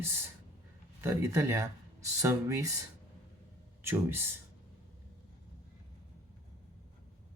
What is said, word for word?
तर इथं लिहा सव्वीस चोवीस.